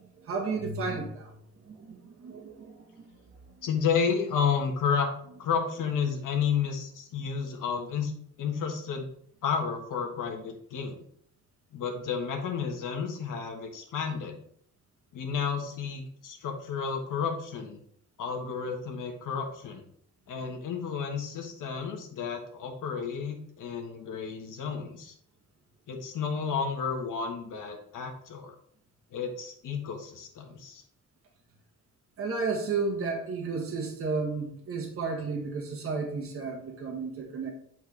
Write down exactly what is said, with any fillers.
How do you define it now? Today, um, corrupt, corruption is any misuse of in- entrusted power for private gain. But the mechanisms have expanded. We now see structural corruption, algorithmic corruption, and influence systems that operate in gray zones. It's no longer one bad actor, it's ecosystems. And I assume that ecosystem is partly because societies have become interconnected.